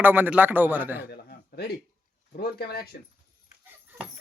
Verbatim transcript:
लाकडा मध्ये लाकडा उभा राहते. Ready, roll camera action.